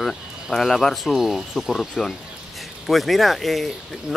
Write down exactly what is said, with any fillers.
para lavar su, su corrupción? Pues mira, eh, no